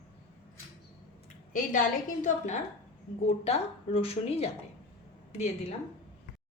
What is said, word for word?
এই ডালে কিন্তু আপনার গোটা রসুনই যাবে, দিয়ে দিলাম।